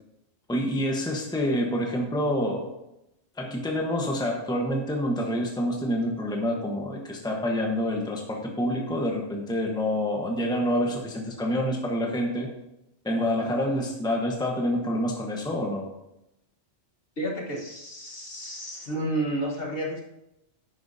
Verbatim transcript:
Oye, y es este, por ejemplo, aquí tenemos, o sea, actualmente en Monterrey estamos teniendo el problema como de que está fallando el transporte público, de repente no llegan, no a haber suficientes camiones para la gente. ¿En Guadalajara les- han estado teniendo problemas con eso o no? Fíjate que s- mm, no sabría